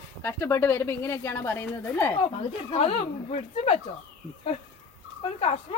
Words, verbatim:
കഷ്ടപ്പെട്ട് വരുമ്പോ ഇങ്ങനെയൊക്കെയാണ് പറയുന്നത് അല്ലേ?